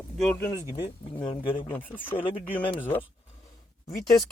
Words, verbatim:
gördüğünüz gibi, bilmiyorum görebiliyor musunuz? Şöyle bir düğmemiz var. Vites